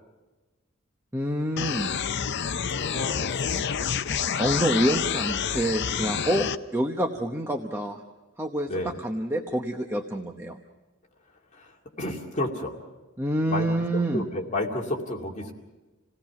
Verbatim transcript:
음. 아, 우선 우연치 않게 그냥 어? 여기가 거긴가 보다 하고 해서 네. 딱 갔는데 거기였던 거네요. 그렇죠. 음. 마이크로소프트, 마이크로소프트 거기